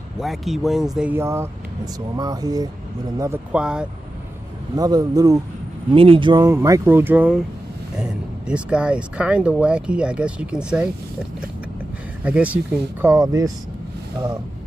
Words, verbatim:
Wacky Wednesday, y'all. And so I'm out here with another quad, another little mini drone, micro drone. And this guy is kind of wacky, I guess you can say. I guess you can call this uh,